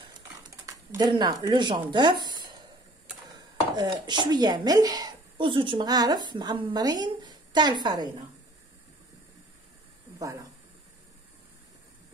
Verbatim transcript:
درنا لو جون دوف، آه شويه ملح وزوج مغارف معمرين تاع الفرينه. فوالا